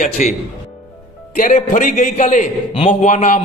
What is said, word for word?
છે ત્યારે ફરી ગઈકાલે મહુવાના